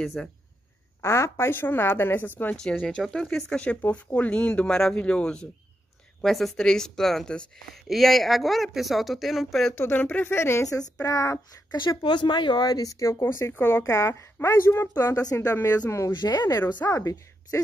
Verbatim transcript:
Apaixonada nessas plantinhas, gente. Olha o tanto que esse cachepô ficou lindo, maravilhoso. Com essas três plantas. E aí, agora, pessoal, eu tô, tendo, tô dando preferências para cachepôs maiores, que eu consigo colocar mais de uma planta, assim, do mesmo gênero, sabe?